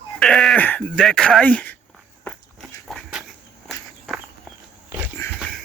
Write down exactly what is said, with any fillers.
দেখাই।